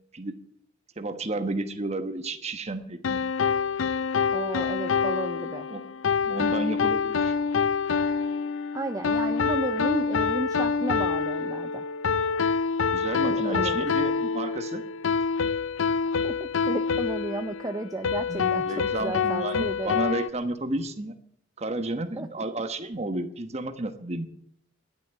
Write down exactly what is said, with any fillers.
Pide, kebapçılar da getiriyorlar böyle içi şişen ekmek. Oo, evet, balon gibi. O- Ondan yapılabilir. Aynen, yani hamurun e, yumuşaklığına bağlı onlar da. Güzel makinaymış. Evet. Neydi markası? Reklam oluyor ama Karaca gerçekten çok Reklam, güzel, tavsiye yani ederim. bana reklam yapabilirsin ya. Karaca'nın a- a- şey mi oluyor? Pizza makinesi değil mi?